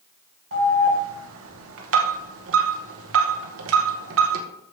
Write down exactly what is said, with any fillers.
(no speech)